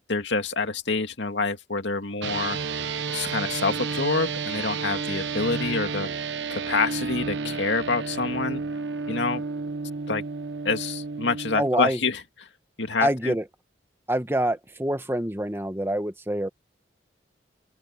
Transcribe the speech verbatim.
they're just at a stage in their life where they're more just kind of self-absorbed and they don't have the ability or the capacity to care about someone, you know, like as much as I feel Oh, like I you you'd have I to. get it. I've got four friends right now that I would say are